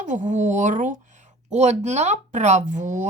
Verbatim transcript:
вгору, одна праворуч.